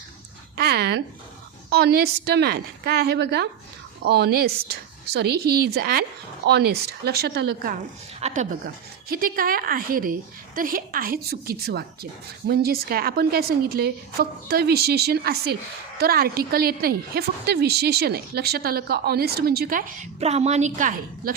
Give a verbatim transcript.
And honest man. काय आहे बघा, honest, sorry he is and honest. लक्षात आलं का? आता बघा हे ते काय आहे रे, तर हे आहे चुकीचं वाक्य. म्हणजेच काय, आपण काय सांगितलं आहे, फक्त विशेषण असेल तर आर्टिकल येत नाही. हे फक्त विशेषण आहे. लक्षात आलं का? ऑनेस्ट म्हणजे काय, प्रामाणिक आहे.